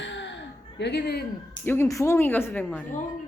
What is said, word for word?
여기는 여긴 부엉이가 수백 마리. 부엉이